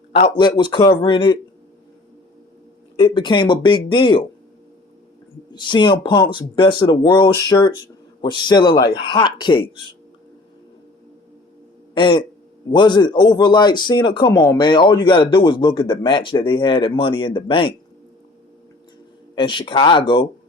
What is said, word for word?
outlet was covering it. It became a big deal. C M Punk's Best of the World shirts were selling like hotcakes. And was it over like Cena? Come on, man. All you got to do is look at the match that they had at Money in the Bank in Chicago.